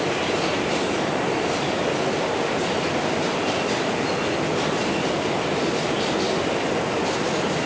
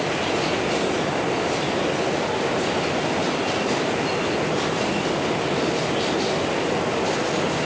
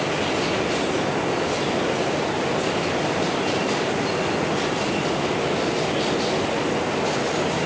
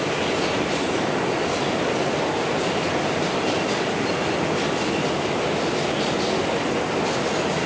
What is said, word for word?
(no speech)